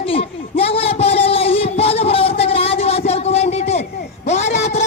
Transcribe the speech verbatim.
ഞങ്ങളെ പോലെയുള്ള ഈ പൊതുപ്രവർത്തകർ ആദിവാസികൾക്ക് വേണ്ടിയിട്ട് ഓരോ